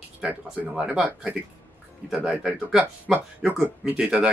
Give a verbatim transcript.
聞きたいとかそういうのがあれば書いていただいたりとか、まあ、よく見ていただ